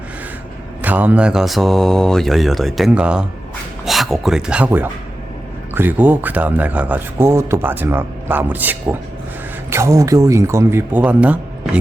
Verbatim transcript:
다음날 가서 열여덟 대인가 확 업그레이드 하고요. 그리고 그 다음날 가가지고 또 마지막 마무리 짓고 겨우겨우 인건비 뽑았나?